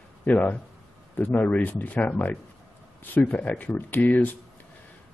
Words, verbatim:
you know, there's no reason you can't make super accurate gears.